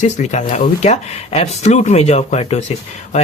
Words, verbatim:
लिखा है, वो भी क्या एब्सोल्यूट में जॉब कार्टोसिस।